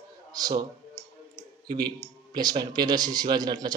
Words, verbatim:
So ఇవి plus point. Priyadarshi Shivaji నటన